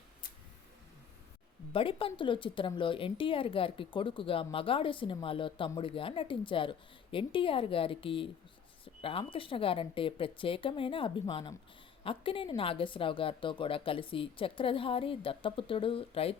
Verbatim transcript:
బడిపంతులు చిత్రంలో ఎన్టీఆర్ గారికి కొడుకుగా, మగాడు సినిమాలో తమ్ముడిగా నటించారు. ఎన్టీఆర్ గారికి రామకృష్ణ గారంటే ప్రత్యేకమైన అభిమానం. అక్కినేని నాగేశ్వరరావు గారితో కూడా కలిసి చక్రధారి, దత్తపుత్రుడు, రైతు